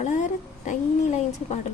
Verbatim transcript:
വളരെ tiny lines പാടുള്ളൂ.